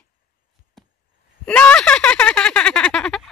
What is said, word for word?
No!